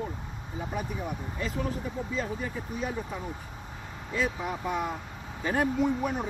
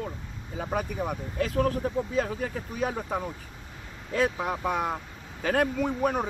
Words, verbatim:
en la práctica de bateo. Eso no se te puede olvidar, eso tienes que estudiarlo esta noche. Es para pa tener muy buenos